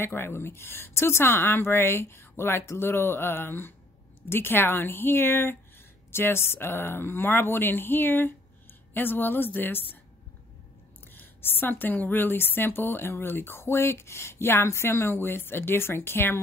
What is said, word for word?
Back right with me. Two-tone ombre with like the little um, decal on here. Just um, marbled in here. As well as this. Something really simple and really quick. Yeah, I'm filming with a different camera.